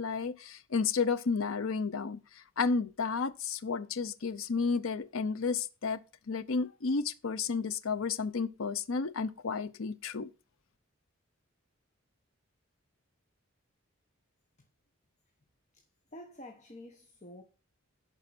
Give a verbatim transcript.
multiply instead of narrowing down. And that's what just gives me their endless depth, letting each person discover something personal and quietly true. That's actually so